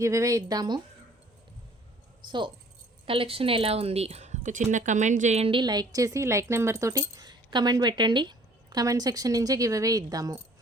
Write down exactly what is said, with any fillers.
Giveaway ఇద్దాము. So collection ఎలా ఉంది ఒక చిన్న కమెంట్ చేయండి, లైక్ చేసి లైక్ నెంబర్ తోటి కమెంట్ పెట్టండి. కమెంట్ సెక్షన్ నుంచే గివ్అవే ఇద్దాము.